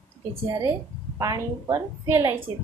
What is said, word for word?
કે જ્યારે પાણી ઉપર ફેલાય છે